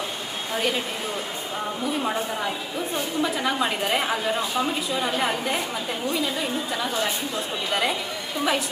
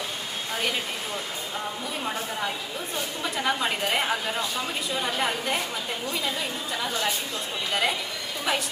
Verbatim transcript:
Reality ಇದು movie ಮಾಡೋ ಥರ ಆಗಿತ್ತು. ಸೊ ತುಂಬ ಚೆನ್ನಾಗಿ ಮಾಡಿದ್ದಾರೆ. ಅಲ್ಲರೂ ಕಾಮಿಡಿ ಶೋನಲ್ಲೇ ಅಲ್ಲದೆ ಮತ್ತು ಮೂವಿನಲ್ಲೂ ಇನ್ನೂ ಚೆನ್ನಾಗಿ ಅವ್ರು ಆ್ಯಕ್ಟಿಂಗ್ ತೋರಿಸ್ಕೊಟ್ಟಿದ್ದಾರೆ. ತುಂಬ ಇಷ್ಟ